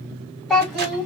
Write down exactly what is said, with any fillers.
Daddy.